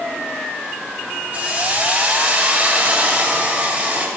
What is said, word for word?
(no speech)